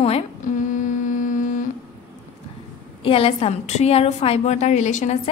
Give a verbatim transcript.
এয়ালে সাম three আৰু five ৰ এটা ৰিলেচন আছে